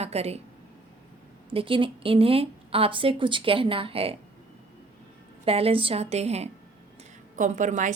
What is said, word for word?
ना करें, लेकिन इन्हें आपसे कुछ कहना है, बैलेंस चाहते हैं, कॉम्प्रोमाइज़